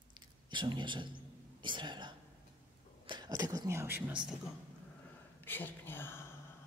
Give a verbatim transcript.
i żołnierze Izraela. A tego dnia, osiemnastego sierpnia